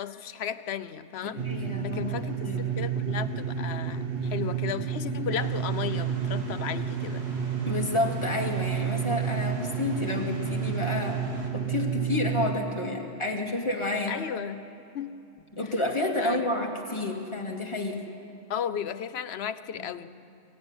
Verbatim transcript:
خلاص مفيش حاجات تانية، فاهمة؟ لكن فاكهة الصيف كده كلها بتبقى حلوة كده، وتحسي دي كلها بتبقى مية بترطب عليكي كده. بالظبط ايوه، يعني مثلا انا بصي انتي لو جبتيلي بقى بطيخ كتير هقعد اكله، يعني عادي مش هيفرق معايا. ايوه. وبتبقى فيها تنوع كتير فعلا، دي حقيقة. اه بيبقى فيها فعلا انواع كتير قوي.